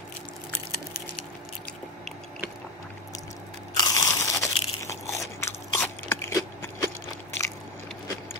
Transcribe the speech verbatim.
(no speech)